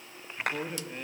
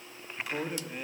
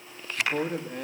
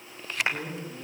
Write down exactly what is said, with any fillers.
Go to bed.